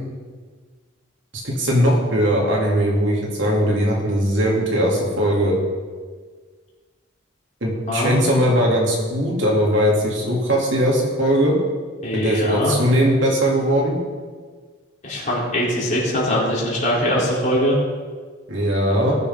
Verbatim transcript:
Was gibt's denn noch für Anime, wo ich jetzt sagen würde, die hatten eine sehr gute erste Folge? Mit Chainsaw Man war ganz gut, aber war jetzt nicht so krass die erste Folge. Mit der ist aber Ja, zunehmend besser geworden. ich fand sechsundachtzig hatte an sich eine starke erste Folge. Ja.